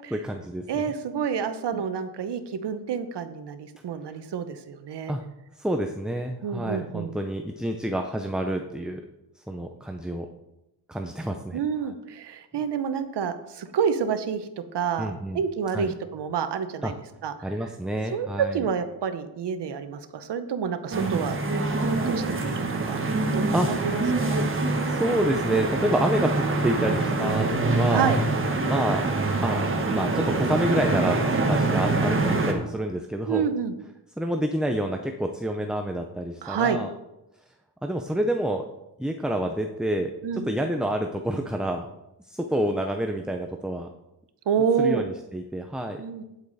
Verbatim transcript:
そういう感じですええ、ね。すごい朝のなんかいい気分転換になりもうなりそうですよね。あ、そうですね。うんうはい。ほんんうん。とにいちにちが始まるっていう、その感じを感じてますね。はい。うん。え、でもなんか、すっごい忙しい日とか、うんうん。天気悪いはい。日とかも、まあ、あるじゃないですあ、か。ありますね。そんはい。時はやっぱり家でやりますか？それともなんか外はどうしてもいるとか、どんなあ、感じですか？そうですね。例えば雨が降っていたりした時は、はい。まあ、あ、ま、ちょっと小雨ぐらいなら探してあ歩きに行ったりもするんですけど、うんうん。それもできないような結構強めの雨だったりしたはい。ら、あ、でもそれでも家からは出て、ちょっとうん。屋根のあるところから外を眺めるみたいなことはするようおお。にしていて、はい。うん。